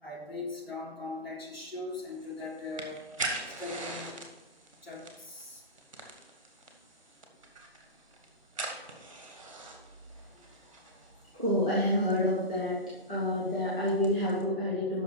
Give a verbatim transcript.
I breaks down complex issues into that uh, stable chunks. Oh, I have heard of that. Uh, the, I will have to add it to